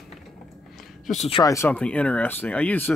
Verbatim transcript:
just to try something interesting. I use this